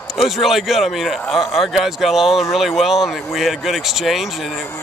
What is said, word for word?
It was really good. I mean, our, our guys got along really well, and we had a good exchange, and it,